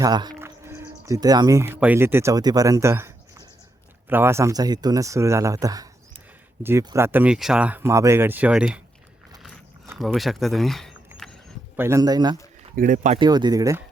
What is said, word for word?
हा तिथे आम्ही पहिली ते चौथीपर्यंत प्रवास आमचा इथूनच सुरू झाला होता. जी प्राथमिक शाळा माबळे गडचिवाडी बघू शकता तुम्ही. पहिल्यांदाही ना इकडे पाटी होती तिकडे